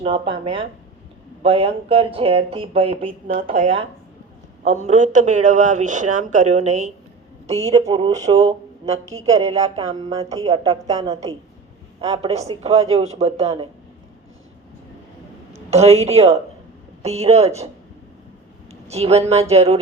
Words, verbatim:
ન પામ્યા, ભયંકર ઝેરથી ભયભીત ન થયા, અમૃત મેળવવા વિશ્રામ કર્યો નહીં. ધીર પુરુષો નક્કી કરેલા કામમાંથી અટકતા નથી. આપણે શીખવા જેવું છે બધાને. ધૈર્ય, ધીરજ જીવનમાં જરૂરી